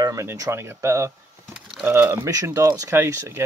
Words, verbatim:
experiment in trying to get better. Uh, a mission darts case, again